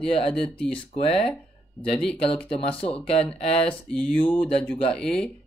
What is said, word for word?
dia ada T square. Jadi kalau kita masukkan S, U dan juga A,